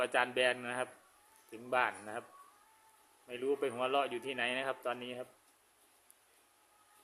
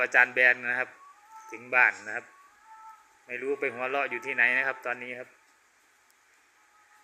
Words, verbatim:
อาจารย์แบนนะครับถึงบ้านนะครับไม่รู้ไปหัวเราะอยู่ที่ไหนนะครับตอนนี้ครับ